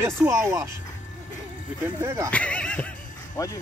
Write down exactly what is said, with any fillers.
Pessoal, acho. E quer me pegar. Pode ir.